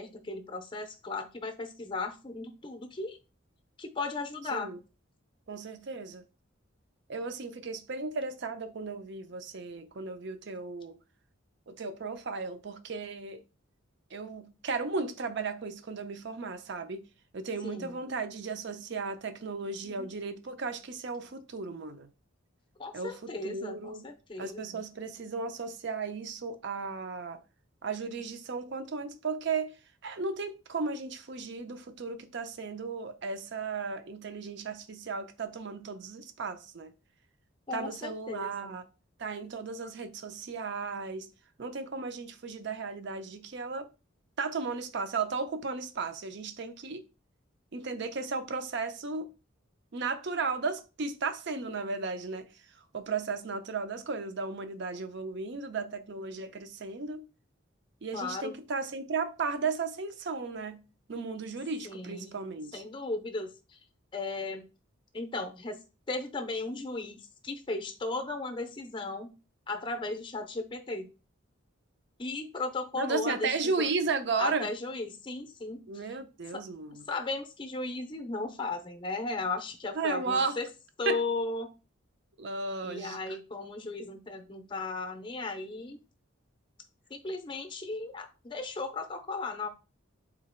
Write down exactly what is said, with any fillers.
aquele processo, claro que vai pesquisar a fundo tudo que, que pode ajudar. Sim, com certeza. Eu, assim, fiquei super interessada quando eu vi você, quando eu vi o teu, o teu profile, porque eu quero muito trabalhar com isso quando eu me formar, sabe? Eu tenho Sim. muita vontade de associar a tecnologia ao direito, porque eu acho que isso é o futuro, mano. Com é certeza, o futuro. com certeza. As pessoas precisam associar isso à, à jurisdição quanto antes, porque é, não tem como a gente fugir do futuro que está sendo essa inteligência artificial que está tomando todos os espaços, né? Tá com no certeza. celular, tá em todas as redes sociais. Não tem como a gente fugir da realidade de que ela tá tomando espaço, ela tá ocupando espaço. E a gente tem que entender que esse é o processo natural das que está sendo, na verdade, né? O processo natural das coisas, da humanidade evoluindo, da tecnologia crescendo. E a claro. gente tem que estar sempre a par dessa ascensão, né? No mundo jurídico, Sim, principalmente. Sem dúvidas. É, então, teve também um juiz que fez toda uma decisão através do ChatGPT. E protocolou Meu Deus, a até decisão. juiz agora? Até juiz, sim, sim. Meu Deus, Sa mano. Sabemos que juízes não fazem, né? Eu acho que foi algum assessor. Lógico. E aí, como o juiz não tá, não tá nem aí, simplesmente deixou protocolar. Não,